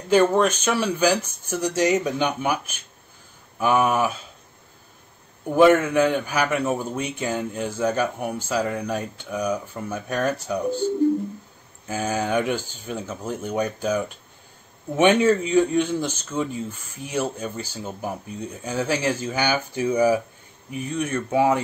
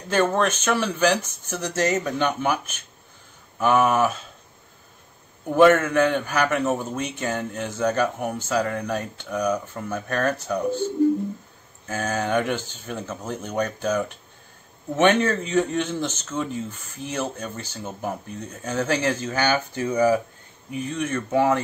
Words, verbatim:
There were some events to the day, but not much. Uh, what ended up happening over the weekend is I got home Saturday night uh, from my parents' house, and I was just feeling completely wiped out. When you're using the Scoot, you feel every single bump. You, and the thing is, you have to uh, you use your body